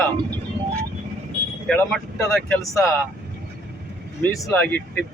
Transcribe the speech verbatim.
ಕೆಳಮಟ್ಟದ ಕೆಲಸ ಮೀಸಲಾಗಿಟ್ಟಿದ್ದು